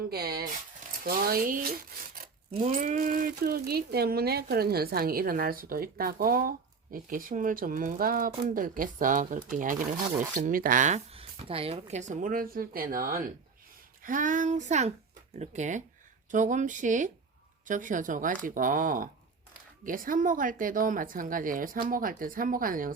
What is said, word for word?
게 거의 물주기 때문에 그런 현상이 일어날 수도 있다고 이렇게 식물 전문가 분들께서 그렇게 이야기를 하고 있습니다. 자, 이렇게 해서 물을 줄 때는 항상 이렇게 조금씩 적셔줘 가지고 이게 삽목할 때도 마찬가지예요. 삽목할 때 삽목하는 영상